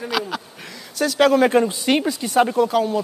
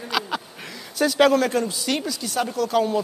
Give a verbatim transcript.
Vocês pegam um mecânico simples que sabe colocar um motor